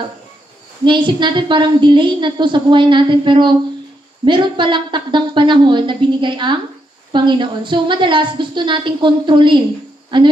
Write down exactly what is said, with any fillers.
Naisip natin parang delay na to sa buhay natin, pero meron palang takdang panahon na binigay ang Panginoon. So, madalas gusto nating kontrolin